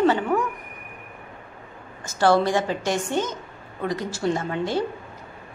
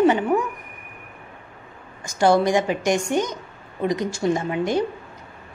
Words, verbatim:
మనము స్టవ్ మీద పెట్టేసి ఉడికించుకుందామండి.